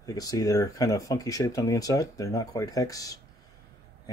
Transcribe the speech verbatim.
You can see they're kind of funky shaped on the inside. They're not quite hex.